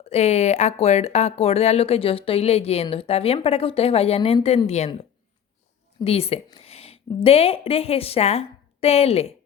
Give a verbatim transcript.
eh, acuer- acorde a lo que yo estoy leyendo. ¿Está bien? Para que ustedes vayan entendiendo. Dice, de rejesá tele.